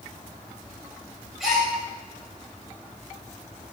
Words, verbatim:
(no speech)